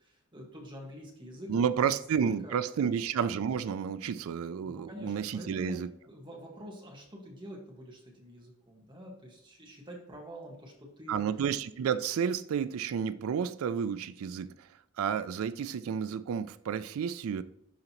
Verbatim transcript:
Э, тот же английский язык, Но простым насколько простым вещам же можно научиться, э, Ну, у конечно, носителя поэтому языка. во вопрос: а что ты делать-то будешь с этим языком, да? То есть сч считать провалом то, что А, ты ну, то есть у тебя цель стоит еще не просто выучить язык, а зайти с этим языком в профессию